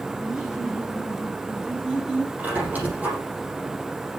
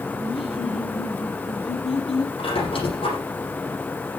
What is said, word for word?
(no speech)